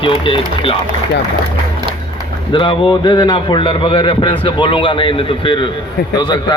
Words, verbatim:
के खिलाफ। क्या बात है, जरा वो दे देना फोल्डर, बगैर रेफरेंस के बोलूंगा नहीं, नहीं तो फिर हो सकता है